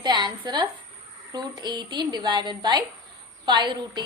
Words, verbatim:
The answer is root eighteen divided by five root eighteen.